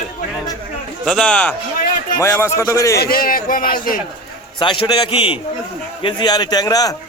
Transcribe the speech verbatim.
দাদা ময়া মাছ কত করে? চারশো টাকা কি কেজি? আর ট্যাংরা